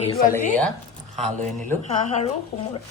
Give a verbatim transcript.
এইফালে এয়া হাঁহ লৈ আনিলোঁ, হাঁহ আৰু